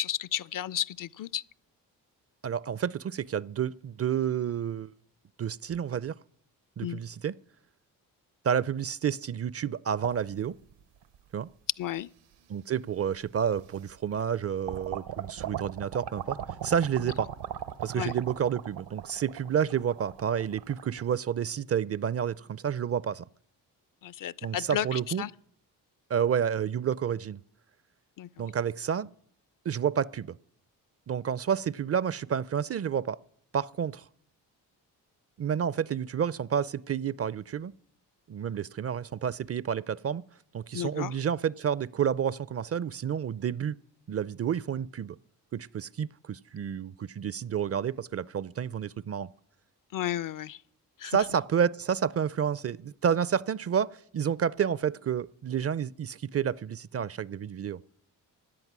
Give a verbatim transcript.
sur ce que tu regardes, ce que tu écoutes? Alors, en fait, le truc, c'est qu'il y a deux deux deux styles, on va dire, de Mmh. publicité. Tu as la publicité style YouTube avant la vidéo, tu vois? Ouais. Donc, tu sais, pour, heu, je sais pas, heu, pour du fromage, heu, pour une souris d'ordinateur, peu importe. Ça, je les ai pas, parce que j'ai Ouais. des bloqueurs de pub. Donc ces pubs-là, je les vois pas. Pareil, les pubs que tu vois sur des sites avec des bannières, des trucs comme ça, je le vois pas ça. Ouais, ça va être Donc ça, pour Adblock, le c'est ça? coup heu, ouais, heu, uBlock Origin. D'accord. Donc avec ça, je vois pas de pub. Donc en soi, ces pubs-là, moi, je suis pas influencé, je les vois pas. Par contre maintenant, en fait, les youtubeurs, ils sont pas assez payés par YouTube, ou même les streamers, hein, ils sont pas assez payés par les plateformes. Donc ils sont D'accord. obligés, en fait, de faire des collaborations commerciales ou sinon, au début de la vidéo, ils font une pub que tu peux skip ou que s tu ou que tu décides de regarder parce que la plupart du temps, ils font des trucs marrants. Ouais, ouais, ouais. Ça, ça peut être ça, ça peut influencer. Tu en as certains, tu vois, ils ont capté, en fait, que les gens, ils ils skippaient la publicité à chaque début de vidéo.